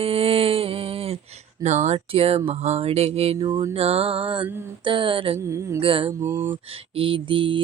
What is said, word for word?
నాట్యమాడేను నా అంతరంగము. ఇది